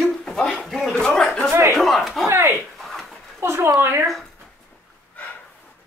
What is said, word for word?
You, uh, you want to go? All right, let's hey, go. Come on. Hey, what's going on here?